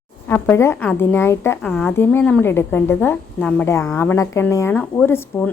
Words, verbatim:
അപ്പോൾ അതിനായിട്ട് ആദ്യമേ നമ്മൾ എടുക്കേണ്ടത് നമ്മുടെ ആവണക്കെണ്ണയാണ്. ഒരു സ്പൂൺ